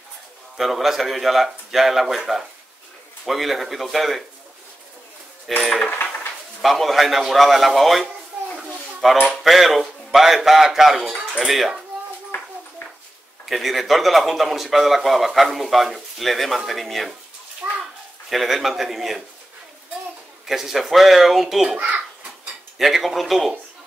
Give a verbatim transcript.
pero gracias a Dios ya, la, ya el agua está. Vuelvo y les repito a ustedes, eh, vamos a dejar inaugurada el agua hoy, pero, pero va a estar a cargo, Elías, que el director de la Junta Municipal de La Cuava, Carlos Montaño, le dé mantenimiento. Que le dé el mantenimiento. Que si se fue un tubo y hay que comprar un tubo,